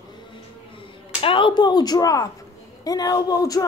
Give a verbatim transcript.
Elbow drop. An elbow drop.